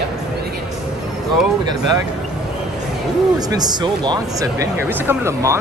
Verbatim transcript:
Oh, we got a bag. Ooh, it's been so long since I've been here. We used to come to the Mon